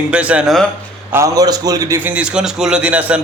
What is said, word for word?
నింపేశాను. ఆమె కూడా స్కూల్కి టిఫిన్ తీసుకొని స్కూల్లో తినేస్తాను.